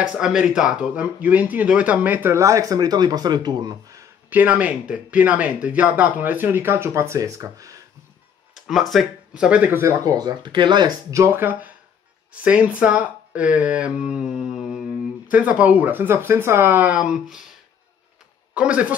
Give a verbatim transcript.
L'Ajax ha meritato, Juventini dovete ammettere, l'Ajax ha meritato di passare il turno, pienamente, pienamente, vi ha dato una lezione di calcio pazzesca. Ma se, sapete cos'è la cosa? Perché l'Ajax gioca senza, ehm, senza paura, senza, senza, come se fosse